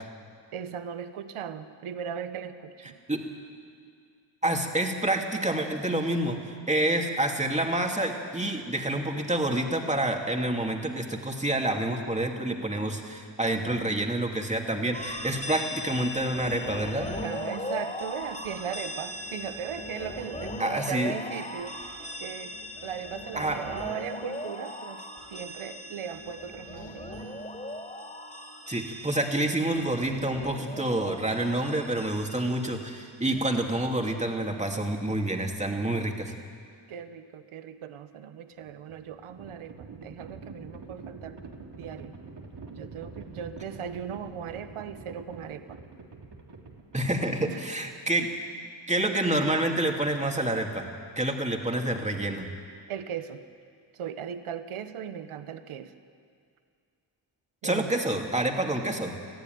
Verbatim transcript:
Esa no la he escuchado. Primera vez que la escucho. As- Es prácticamente lo mismo. Es hacer la masa y dejarla un poquito gordita para en el momento que esté cocida la abrimos por dentro y le ponemos adentro el relleno y lo que sea también. Es prácticamente una arepa, ¿verdad? Ah, exacto, ¿ves? Así es la arepa. Fíjate, ¿ves? Que es lo que yo te comenté al Así, principio. Que la arepa se la llevaron a ah, varias culturas, pero siempre le han puesto otros nombres. sí, pues aquí le hicimos gordita, un poquito raro el nombre, pero me gusta mucho. Y cuando como gorditas me la paso muy bien, están muy ricas. Qué rico, qué rico, no, suena muy chévere. Bueno, yo amo la arepa, es algo que a mí no me puede faltar diario. Yo tengo que, yo desayuno como arepa y cero con arepa. ¿Qué, qué es lo que normalmente le pones más a la arepa? ¿Qué es lo que le pones de relleno? El queso. Soy adicta al queso y me encanta el queso. Es ¿Solo queso? ¿Arepa con queso?